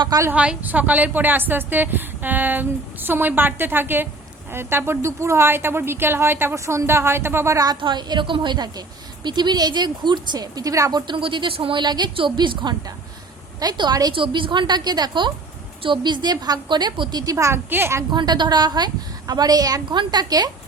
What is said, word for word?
সকাল হয়, সকালের পরে আস্তে আস্তে সময় বাড়তে থাকে, তারপর দুপুর হয়, তারপর বিকেল হয়, তারপর সন্ধ্যা হয়, তারপর আবার রাত হয়, এরকম হয়ে থাকে। পৃথিবীর এই যে ঘুরছে, পৃথিবীর আবর্তন গতিতে সময় লাগে চব্বিশ ঘন্টা, তাই তো। আর এই চব্বিশ ঘন্টাকে দেখো চব্বিশ দিয়ে ভাগ করে প্রতিটি ভাগকে এক ঘন্টা ধরা হয়, আবার এই এক ঘন্টাকে